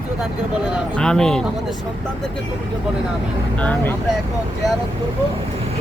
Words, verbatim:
দানকে বলেন আমিন। আমাদের সন্তানদেরকে কবুল করে বলেন আমিন। আমরা এখন জিয়ারত করব।